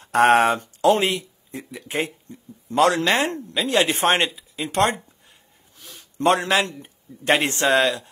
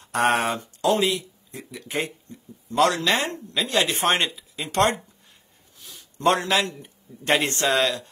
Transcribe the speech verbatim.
uh, only, okay, modern man, maybe I define it in part, modern man that is uh,